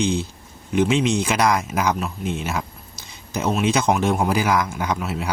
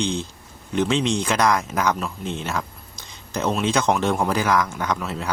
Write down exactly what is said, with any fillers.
มีหรือไม่มีก็ได้นะครับเนาะนี่นะครับแต่องค์นี้เจ้าของเดิมเขาไม่ได้ล้างนะครับเนาะเห็นไหมครับ